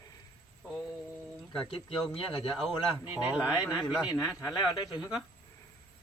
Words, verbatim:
โอ้กะเก็บเกี่ยวเงี้ยก็จะเอาละนี่หลายนะปีนี้นะถ้าแล้วได้ถึงก็